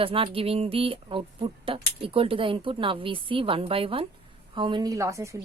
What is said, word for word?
does not giving the output equal to the input. Now we see one by one how many losses will